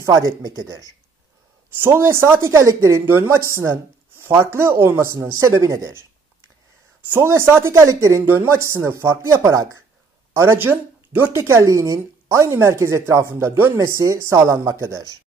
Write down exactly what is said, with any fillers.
ifade etmektedir. Sol ve sağ tekerleklerin dönme açısının farklı olmasının sebebi nedir? Sol ve sağ tekerleklerin dönme açısını farklı yaparak aracın dört tekerleğinin aynı merkez etrafında dönmesi sağlanmaktadır.